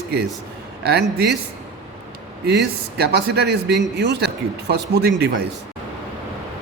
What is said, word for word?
case, and this is capacitor is being used as circuit for smoothing device.